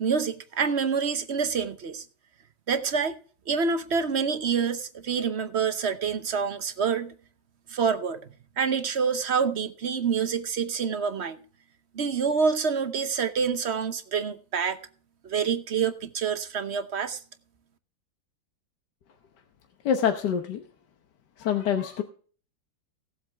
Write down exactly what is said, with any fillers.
music, and memories in the same place. That's why, even after many years, we remember certain songs word for word, and it shows how deeply music sits in our mind. Do you also notice certain songs bring back very clear pictures from your past? Yes, absolutely. Sometimes too.